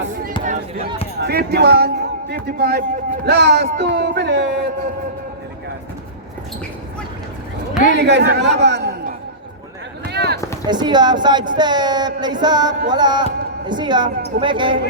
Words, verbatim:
fifty-one, fifty-five, last two minutes. Pili guys sa kalaban. Esiga, side step, lace up, wala. Esiga, umeke.